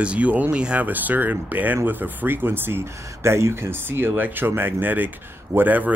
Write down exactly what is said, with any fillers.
You only have a certain bandwidth of frequency that you can see electromagnetic, whatever